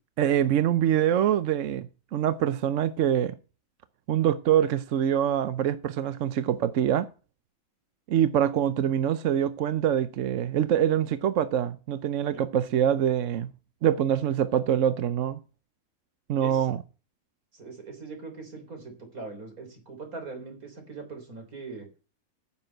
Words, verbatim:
Eh, vi en un video de una persona que, un doctor que estudió a varias personas con psicopatía y para cuando terminó se dio cuenta de que él te- era un psicópata, no tenía la capacidad de, de ponerse en el zapato del otro, ¿no? Es, No, es- ese yo creo que es el concepto clave. Los- el psicópata realmente es aquella persona que